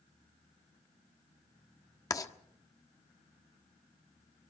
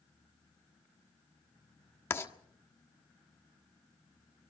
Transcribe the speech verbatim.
(no speech)